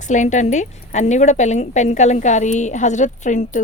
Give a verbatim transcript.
Excellent అండి. అన్నీ కూడా pen pen Kalamkari, Hazrat print,